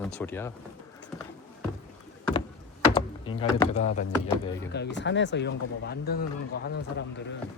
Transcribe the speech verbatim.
무슨 소리야? 인간이 대단하다는 얘기야, 내 얘기는. 그러니까 여기 산에서 이런 거 뭐 만드는 거 하는 사람들은